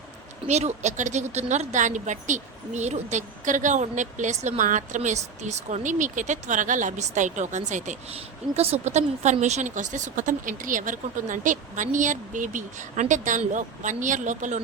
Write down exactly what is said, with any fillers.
మీరు ఎక్కడ దిగుతున్నారో దాన్ని బట్టి మీరు దగ్గరగా ఉండే ప్లేస్లో మాత్రమే తీసుకోండి, మీకైతే త్వరగా లభిస్తాయి టోకన్స్ అయితే. ఇంకా సుపథం ఇన్ఫర్మేషన్కి వస్తే సుపథం ఎంట్రీ ఎవరికి ఉంటుందంటే వన్ ఇయర్ బేబీ అంటే దానిలో వన్ ఇయర్ లోపల